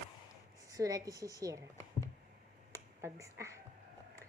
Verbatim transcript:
sudah disisir. Bagus ah.